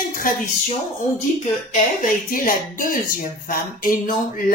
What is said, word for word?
Une tradition, on dit que Ève a été la deuxième femme et non la